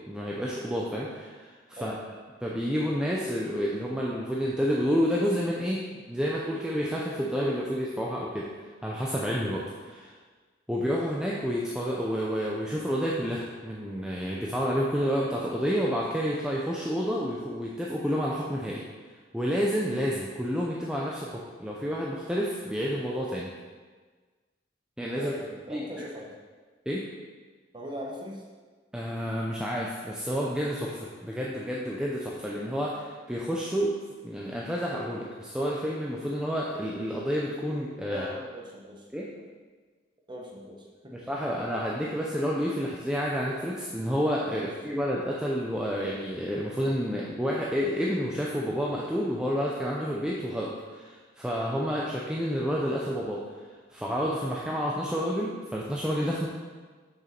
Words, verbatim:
ما يبقاش فضول فاهم؟ ف فبيجيبوا الناس اللي هم المفروض ينتدبوا دول، وده جزء من إيه، زي ما تقول كده بيخفف الضرايب اللي المفروض يدفعوها أو كده، على حسب علمي برضه. وبيروحوا هناك ويتفرجوا و و ويشوفوا القضية كلّها، من يعني بيتعرض عليهم كل الورق بتاعة القضية، وبعد كده يطلعوا يخشوا أوضة ويخ ويتفقوا كلّهم على حكم نهائي، ولازم، لازم كلّهم يتفقوا على نفس الحكم، لو في واحد مختلف بيعيدوا الموضوع تاني. يعني لازم منتشر طبعًا. إيه؟ موجود على نتفليكس؟ آآ مش عارف، بس هو بجد تحفة، بجد، بجد، بجد تحفة، لإن هو بيخشوا يعني أنا مش عايز أحرقه لك، بس هو الفيلم المفروض إن هو ال القضية بتكون لا، ما آآ تقولش، ما تقولش، إيه؟ ما تقولش، ما تقولش. مش هاحرق، أنا هادّيك بس اللي هو الbrief اللي هتلاقيه عادي على نتفليكس، إن هو آآ في ولد قتل و يعني المفروض إن واحد أ ابنه شافه باباه مقتول، وهو الولد كان عنده في البيت وهرب، فهُم شاكين إن الولد اللي قتل باباه، فعرضوا في المحكمة على اتناشر راجل، فالاتناشر راجل دخلوا